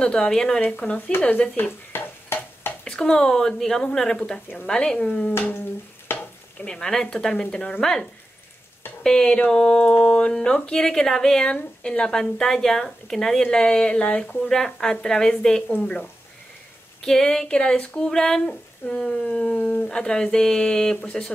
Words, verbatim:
todavía no eres conocido, es decir, es como, digamos, una reputación, ¿vale? Mm, que mi hermana es totalmente normal, pero no quiere que la vean en la pantalla, que nadie la, la descubra a través de un blog. Quiere que la descubran mmm, a través de, pues eso,